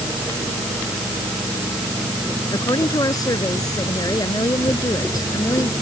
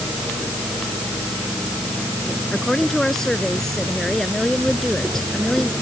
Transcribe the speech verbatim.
According to our surveys, said Harry, a million would do it. A million...